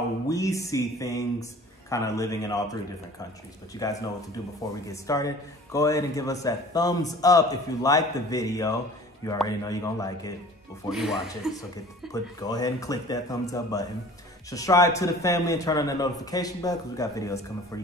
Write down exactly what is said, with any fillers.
We see things kind of living in all three different countries, but you guys know what to do before we get started. Go ahead and give us that thumbs up if you like the video. You already know you're gonna like it before you watch it, so get, put, go ahead and click that thumbs up button. Subscribe to the family and turn on that notification bell because we got videos coming for you.